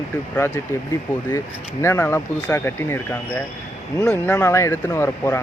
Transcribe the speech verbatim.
project எப்படி போகுது, என்னென்னலாம் புதுசாக கட்டின்னு இருக்காங்க, இன்னும் என்னென்னலாம் எடுத்துன்னு வர போகிறாங்க